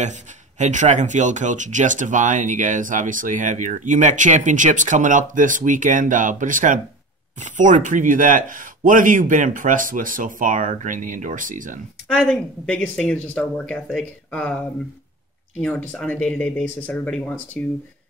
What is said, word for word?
with head track and field coach Jess Devine, and you guys obviously have your U M A C championships coming up this weekend. Uh, but just kind of before we preview that, what have you been impressed with so far during the indoor season? I think the biggest thing is just our work ethic. Um, you know, just on a day-to-day basis, everybody wants to